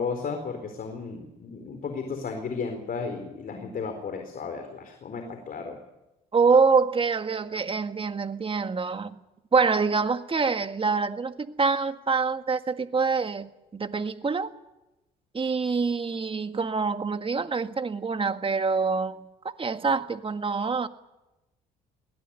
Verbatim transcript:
Cosa porque son un poquito sangrientas y, y la gente va por eso a verla, no me está claro. Ok, ok, ok, entiendo, entiendo. Bueno, digamos que la verdad yo no soy tan fan de ese tipo de, de películas y como, como te digo, no he visto ninguna, pero, coño, esas tipo, no.